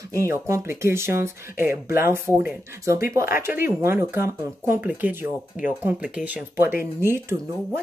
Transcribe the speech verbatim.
in your complications uh, blindfolded. Some people actually want to come and complicate your, your complications, but they need to know what